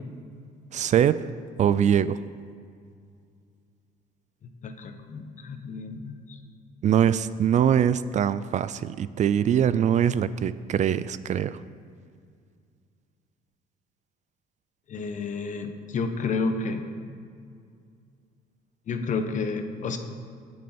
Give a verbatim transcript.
¿Sed o Viego? Ataca con cadenas. No es, no es tan fácil y te diría no es la que crees, creo. Eh, yo creo que, yo creo que, o sea,